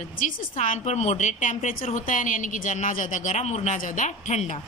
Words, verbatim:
जिस स्थान पर मॉडरेट टेम्परेचर होता है यानी कि ना ज़्यादा गर्म और ना ज़्यादा ठंडा।